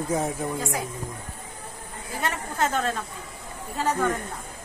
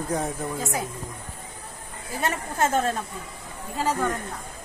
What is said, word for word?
এখানে কোথায় ধরেন আপনি? এখানে ধরেন না।